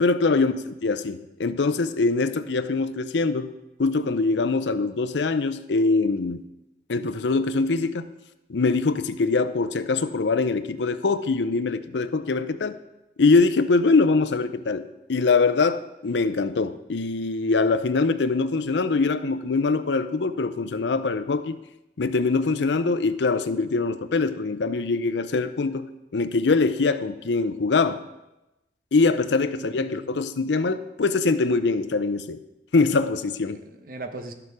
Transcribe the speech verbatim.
Pero claro, yo me sentía así. Entonces, en esto que ya fuimos creciendo, justo cuando llegamos a los doce años, eh, el profesor de educación física me dijo que si quería, por si acaso, probar en el equipo de hockey y unirme al equipo de hockey a ver qué tal. Y yo dije, pues bueno, vamos a ver qué tal. Y la verdad, me encantó. Y a la final me terminó funcionando. Yo era como que muy malo para el fútbol, pero funcionaba para el hockey. Me terminó funcionando y claro, se invirtieron los papeles, porque en cambio llegué a ser el punto en el que yo elegía con quién jugaba. Y a pesar de que sabía que los otros se sentían mal, pues se siente muy bien estar en, ese, en esa posición. En la posición